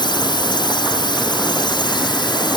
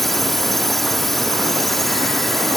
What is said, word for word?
(no speech)